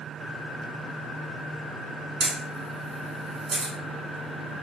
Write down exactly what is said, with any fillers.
(no speech)